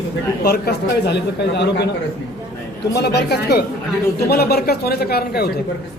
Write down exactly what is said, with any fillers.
बरखास्त काय झाल्याचं काही आरोप आहे ना तुम्हाला? बरखास्त तुम्हाला बरखास्त होण्याचं कारण काय होतं?